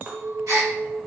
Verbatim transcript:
(no speech)